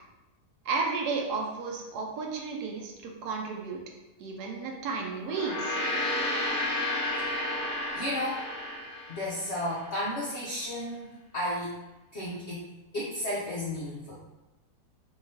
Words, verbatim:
Every day offers opportunities to contribute, even in a tiny ways. You know, this uh, conversation, I think it itself is meaningful.